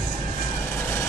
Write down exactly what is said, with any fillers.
(no speech)